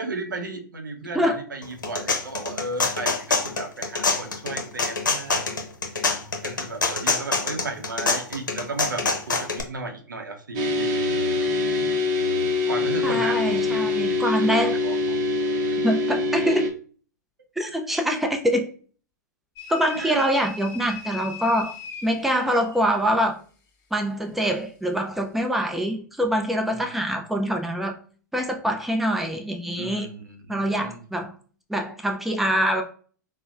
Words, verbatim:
คือที่ไปที่มันมีเพื่อนที่ไปยิปบ่อยก็บอกว่าเออไปแบบไปหาคนช่วยเต้นก็คือแบบดีก็แบบเฮ้ยไปไหมอีกแล้วก็มาแบบคุยกับอีกหน่อยอีกหน่อยเอาสิก่อนก็คือคนนั้นใช่กวางได้ใช่ก็บางทีเราอยากยกหนักแต่เราก็ไม่กล้าเพราะเรากลัวว่าแบบมันจะเจ็บหรือแบบยกไม่ไหวคือบางทีเราก็จะหาคนแถวนั้นแบบช่วยสปอร์ตให้หน่อยอย่างนี้เพราะเราอยากแบบแบบทำ พี อาร์